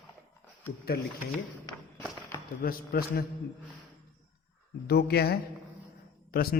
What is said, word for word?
उत्तर लिखेंगे। तो बस प्रश्न दो क्या है, प्रश्न